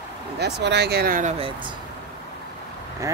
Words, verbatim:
And that's what I get out of it.